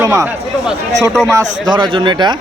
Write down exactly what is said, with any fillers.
মাছ ছোট মাছ ধরার জন্য এটা